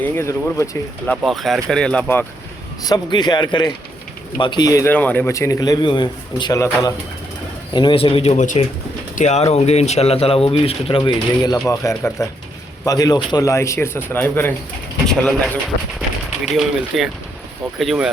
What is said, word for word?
देंगे ज़रूर बच्चे। अल्लाह पाक खैर करे, अल्लाह पाक सबकी खैर करे। बाकी ये इधर हमारे बच्चे निकले भी हुए हैं इंशाल्लाह ताला। इनमें से भी जो बच्चे तैयार होंगे इंशाल्लाह ताला वो भी उसकी तरफ भेज देंगे, अल्लाह पाक खैर करता है। बाकी लोग तो लाइक शेयर सब्सक्राइब करें। इंशाल्लाह नेक्स्ट वीडियो में मिलते हैं। ओके जी।